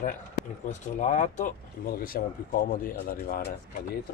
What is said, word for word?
in questo lato in modo che siamo più comodi ad arrivare qua dietro.